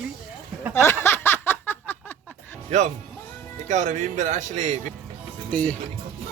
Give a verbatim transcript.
Yung, ikaw remember Ashley.